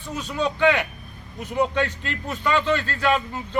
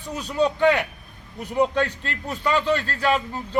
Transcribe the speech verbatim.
Os loucos, os loucos que pustaram dois dias